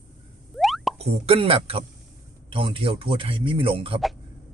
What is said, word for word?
Google Map ครับท่องเที่ยวทั่วไทยไม่มีหลงครับ